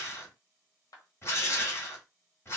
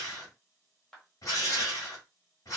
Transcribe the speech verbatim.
(no speech)